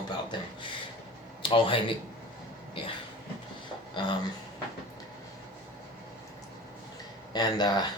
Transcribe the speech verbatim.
about them. Oh, hey, Nick. Yeah. Um, and, uh,